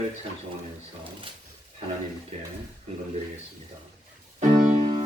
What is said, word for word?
찬송하면서 하나님께 헌금드리겠습니다.